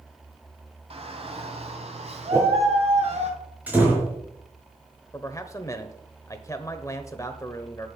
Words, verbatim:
For perhaps a minute, I kept my glance about the room,